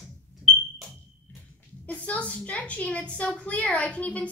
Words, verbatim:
It's so stretchy and it's so clear. I can even